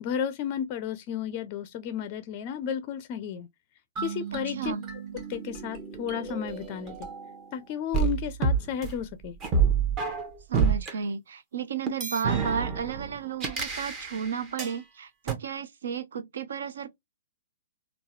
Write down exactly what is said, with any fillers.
भरोसेमंद पड़ोसियों या दोस्तों की मदद लेना बिल्कुल सही है। किसी अच्छा। परिचित कुत्ते के साथ थोड़ा समय बिताने दें, ताकि वो उनके साथ सहज हो सके। समझ गई। लेकिन अगर बार-बार अलग-अलग लोगों के साथ छोड़ना पड़े, तो क्या इससे कुत्ते पर असर